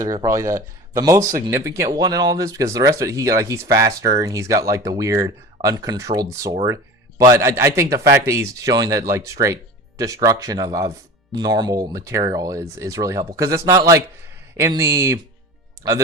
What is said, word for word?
probably the the most significant one in all of this, because the rest of it, he like he's faster and he's got like the weird uncontrolled sword. But I, I think the fact that he's showing that like straight destruction of, of normal material is is really helpful, because it's not like in the